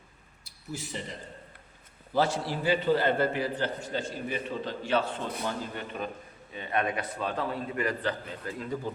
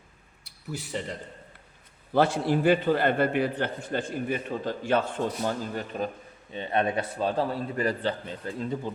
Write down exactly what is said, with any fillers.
bu hissədədir. Lakin invertor əvvəl belə düzəltmişlər ki, invertorda yağ soyutmanın invertora e, əlaqəsi vardı, amma indi belə düzəltməyiblər. İndi burada